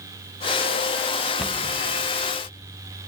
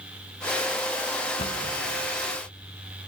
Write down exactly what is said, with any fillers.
(no speech)